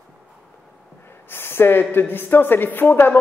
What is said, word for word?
Cette distance, elle est fondamentale.